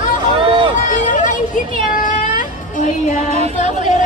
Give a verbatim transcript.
Oh, oh. Izin ya. Oh iya.